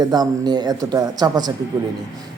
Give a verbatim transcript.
দাম নিয়ে এতটা চাপাচাপি করিনি।